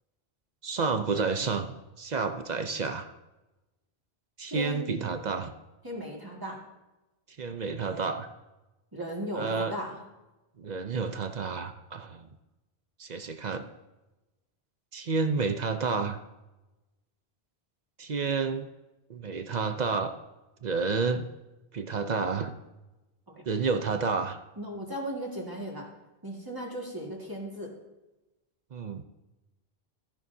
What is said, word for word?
上不在上，下不在下，天比天它大，天没它大，天没它大，人有它呃，大。人有它大啊。写写看，天没它大，天没它大，人比它大，OK，人有它大。那我再问一个简单一点的，你现在就写一个天字，嗯，